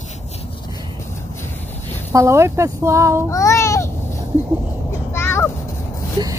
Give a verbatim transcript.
Fala oi, pessoal. Oi, pessoal.